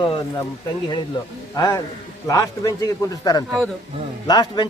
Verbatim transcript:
ನಮ್ಮ ತಂಗಿ ಹೇಳಿದ್ಲು ಲಾಸ್ಟ್ ಬೆಂಚಿಗೆ ಕುಂದಿಸ್ತಾರಂತ. Last bench